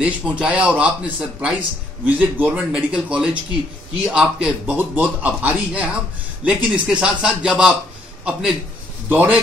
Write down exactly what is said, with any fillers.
देश पहुंचाया और आपने surprise visit government medical college की की आपके बहुत बहुत आभारी हैं हम। लेकिन इसके साथ साथ जब आप अपने दौरे